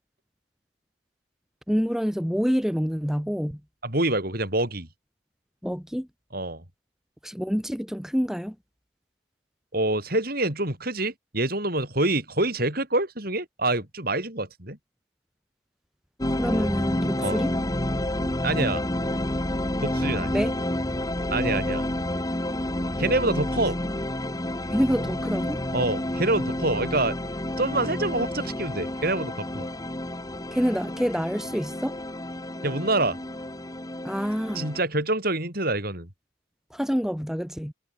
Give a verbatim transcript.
동물원에서 모이를 먹는다고? 아, 모이 말고 그냥 먹이. 먹이? 어. 혹시 몸집이 좀 큰가요? 어, 새 중엔 좀 크지? 얘 정도면 거의 거의 제일 클걸? 새 중에? 아, 이거 좀 많이 준 것 같은데? 그러면은 독수리? 어. 아니야. 독수리는 아니야. 매? 아니야, 아니야. 걔네보다 더 커. 얘네보다 더 크다고? 어, 걔네보다 더 커. 그러니까 좀만 살짝만 확장시키면 돼. 걔네보다 더 커. 걔네 나, 걔 날 수 있어? 얘 못 날아. 아, 진짜 결정적인 힌트다, 이거는. 타전가 보다, 그치?